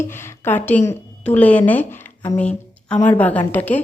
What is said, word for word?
cutting তুলে এনে আমি আমার বাগানটাকে